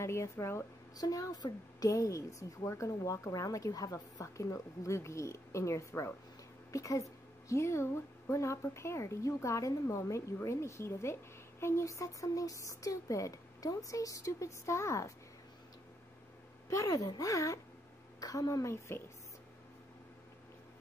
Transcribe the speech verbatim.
out of your throat. So now for days, you are going to walk around like you have a fucking loogie in your throat. Because you were not prepared. You got in the moment, you were in the heat of it, and you said something stupid. Don't say stupid stuff. Better than that, come on my face.